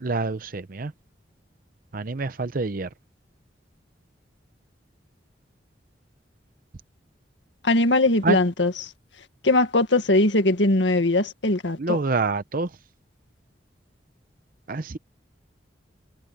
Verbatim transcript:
la leucemia, anemia, falta de hierro. Animales y Ah, plantas. ¿Qué mascota se dice que tiene nueve vidas? El gato. los gatos. Así